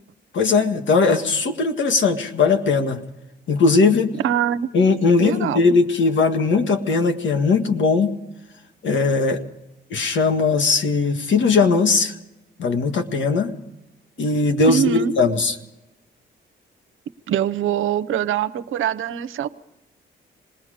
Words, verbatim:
Pois é, então é super interessante, vale a pena. Inclusive, Ah, um, um livro legal. dele que vale muito a pena, que é muito bom, é, chama-se Filhos de Anansi, vale muito a pena, e Deuses Uhum. Americanos. Eu vou pra eu dar uma procurada nesse